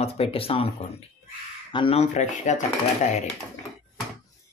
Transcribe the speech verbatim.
మూత పెట్టేస్తాం అనుకోండి, అన్నం ఫ్రెష్గా చక్కగా తయారైపోతుంది.